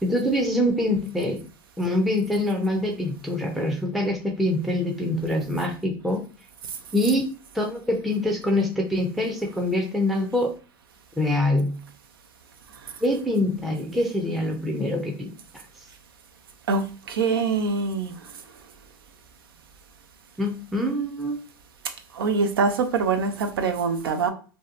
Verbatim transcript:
Si tú tuvieses un pincel, como un pincel normal de pintura, pero resulta que este pincel de pintura es mágico y todo lo que pintes con este pincel se convierte en algo real. ¿Qué pintar? ¿Qué sería lo primero que pintas? Ok. Mm-hmm. Oye, está súper buena esa pregunta. Va.